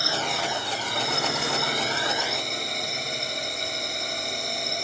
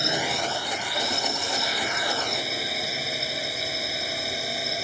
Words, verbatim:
(no speech)